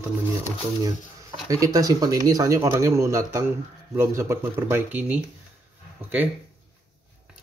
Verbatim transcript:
temennya untungnya. Oke, kita simpan ini soalnya orangnya belum datang, belum sempat memperbaiki ini. Oke.